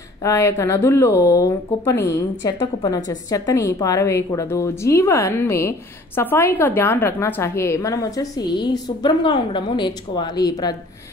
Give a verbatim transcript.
ఆ యొక్క నదుల్లో కుప్పని చెత్త కుప్పని వచ్చేసి చెత్తని పారవేయకూడదు. జీవన్ మే సఫాయి కా ధ్యాన్ రఖనా చాహియే. మనం వచ్చేసి శుభ్రంగా ఉండడము నేర్చుకోవాలి. ప్ర